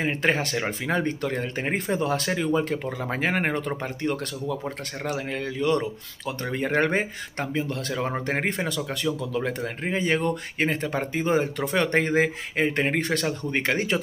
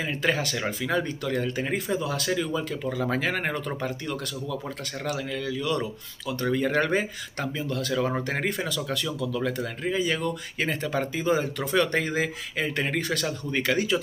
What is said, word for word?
en el tres a cero. Al final, victoria del Tenerife dos a cero, igual que por la mañana en el otro partido que se jugó a puerta cerrada en el Heliodoro contra el Villarreal B. También dos a cero ganó el Tenerife, en esa ocasión con doblete de Enrique Gallego. Y en este partido del Trofeo Teide, el Tenerife se adjudica dicho